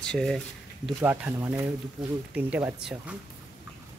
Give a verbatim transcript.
হচ্ছে দুটো আঠান্ন, মানে দুপুর তিনটে বাজছে এখন।